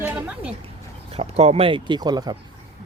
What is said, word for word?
เยอะมั้งเนี่ยครับก็ไม่กี่คนละครับ